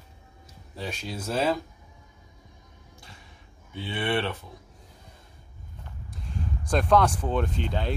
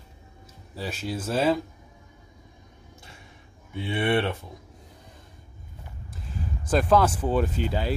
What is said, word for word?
There she is there. Beautiful. So fast forward a few days.